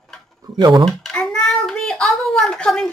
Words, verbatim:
Yeah, well, and now the other one coming